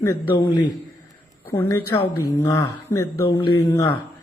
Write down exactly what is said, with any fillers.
နှစ်သုံးလေးခုနှစ်ခြောက်ဒီငါနှစ်သုံးလေးငါ